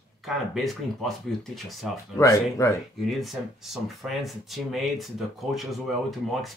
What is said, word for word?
kind of basically impossible to teach yourself. You know right, what I'm saying? Right. You need some some friends, teammates, the coaches who are with more